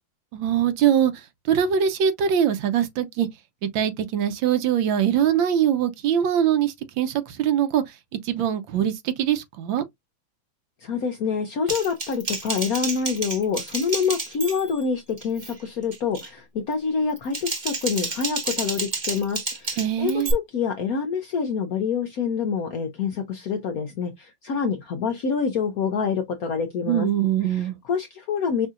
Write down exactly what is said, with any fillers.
ああ、じゃあ、トラブルシュート例を探すとき、具体的な症状やエラー内容をキーワードにして検索するのが一番効率的ですか？そうですね。症状だったりとかエラー内容をそのままキーワードにして検索すると、似た事例や解決策に早くたどり着けます。え英語え。表記やエラーメッセージのバリエーションでも、えー検索するとですね、さらに幅広い情報が得ることができうます。んうん。公式フォーラムや